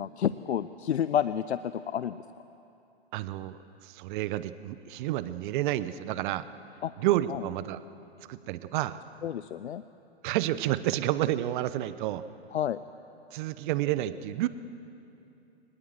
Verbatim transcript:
あ、結構昼まで寝ちゃったとかあるんですか？あの、それがでん、昼まで寝れないんですよ。だから、あ、料理とかをはい。また作ったりとか、そうですよね。家事を決まった時間までに終わらせないと、はい。続きが見れないっていうル